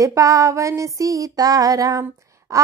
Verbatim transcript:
पावन सीताराम।